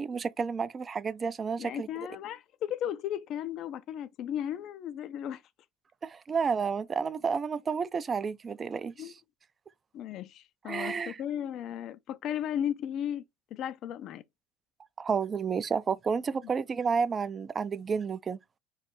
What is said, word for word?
مش هاتكلم معاكِ في الحاجات دي عشان أنا لأ شكلي أنتِ كده إيه. أنتِ جيتِ قُلتِ لي الكلام ده وبعد كده هتسيبيني، يعني أنا إزاي دلوقتي؟ لا، لا، ما ت أنا ما أنا ما طوّلتش عليكِ ما تقلقيش. ماشي خلاص فكّري بقى إن أنتِ إيه، تطلعي الفضاء معايا. حاضر ماشي هافكّر، وأنتِ فكّري تيجي معايا مع عند عند الجِن وكده.